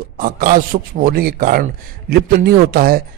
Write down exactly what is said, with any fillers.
तो आकाश सूक्ष्म होने के कारण लिप्त नहीं होता है।